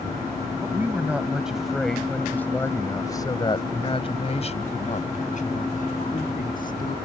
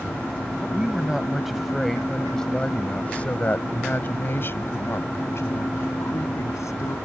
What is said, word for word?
But we were not much afraid when it was light enough so that imagination could not be completely escaped.